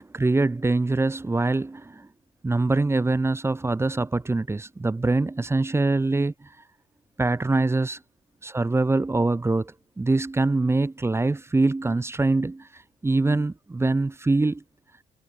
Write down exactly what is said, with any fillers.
create dangerous while numbering awareness of others' opportunities. The brain essentially patronizes survival over growth. This can make life feel constrained even when feel